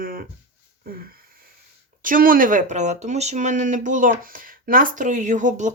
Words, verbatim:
Чому не випрала? Тому що в мене не було настрою його блокувати.